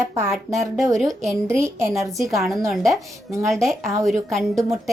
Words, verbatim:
പാർട്ട്ണറുടെ ഒരു entry energy കാണുന്നുണ്ട്. നിങ്ങളുടെ ആ ഒരു കണ്ടുമുട്ടൽ